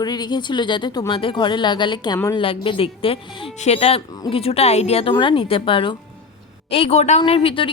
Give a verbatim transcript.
করে রেখেছিল যাতে তোমাদের ঘরে লাগালে কেমন লাগবে দেখতে, সেটা কিছুটা আইডিয়া তোমরা নিতে পারো। এই গোডাউনের ভিতরে